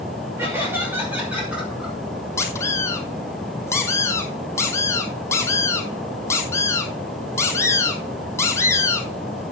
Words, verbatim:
(no speech)